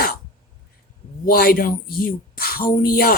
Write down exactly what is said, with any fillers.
Why don't you pony up?